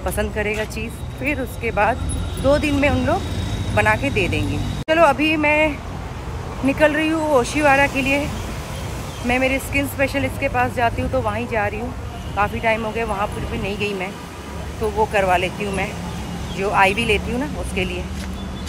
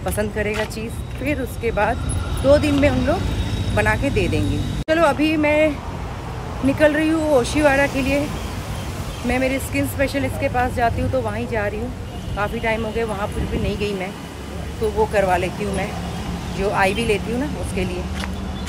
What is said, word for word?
पसंद करेगा चीज़, फिर उसके बाद दो दिन में उन लोग बना के दे देंगे। चलो अभी मैं निकल रही हूँ ओशीवाड़ा के लिए। मैं मेरे स्किन स्पेशलिस्ट के पास जाती हूँ तो वहीं जा रही हूँ। काफ़ी टाइम हो गया वहाँ पर भी नहीं गई मैं, तो वो करवा लेती हूँ मैं, जो आई भी लेती हूँ ना उसके लिए।